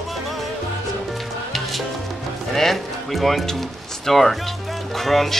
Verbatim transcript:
And then we're going to start to crunch